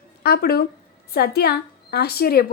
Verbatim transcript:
అప్పుడు సత్య ఆశ్చర్యపో